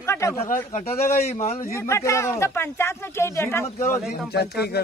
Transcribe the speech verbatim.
कटा देगा, मान लो जीत मत करो, पंचायत में कई बेटा मत करो।